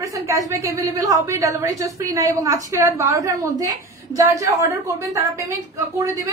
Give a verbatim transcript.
Percent cashback available হবে, delivery charge free নাই এবং আজকে রাত বারোটার মধ্যে যারা যারা অর্ডার করবেন তারা পেমেন্ট করে দিবেন।